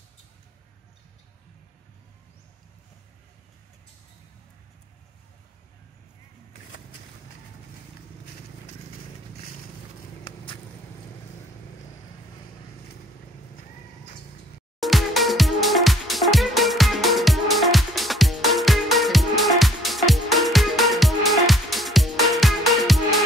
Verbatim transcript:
(no speech)